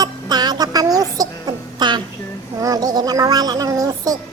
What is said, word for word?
Ta, gapa music po ta. Oh, di ka na mawala ng music.